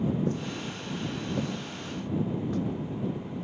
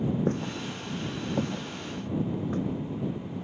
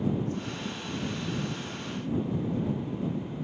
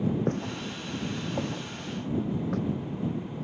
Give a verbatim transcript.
(no speech)